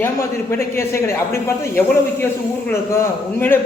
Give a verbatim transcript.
ஏமாத்திட்டு போயிட்ட கேஸே கிடையாது. அப்படி பார்த்தா எவ்வளவு கேஸ் ஊருக்குள்ள இருக்கும். உண்மையிலே